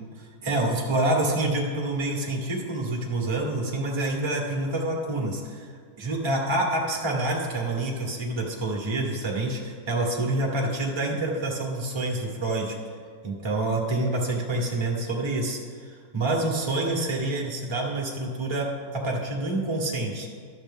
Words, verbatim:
É, explorado, assim, eu digo pelo meio científico nos últimos anos, assim, mas ainda tem muitas lacunas. Ju- A, a, a psicanálise, que é uma linha que eu sigo da psicologia, justamente, ela surge a partir da interpretação dos sonhos do Freud. Então, ela tem bastante conhecimento sobre isso. Mas o sonho seria ele se dar numa estrutura a partir do inconsciente.